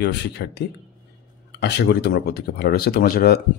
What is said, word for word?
প্রিয় শিক্ষার্থী, আশা করি তোমরা প্রত্যেকে ভালো রয়েছে। তোমরা যারা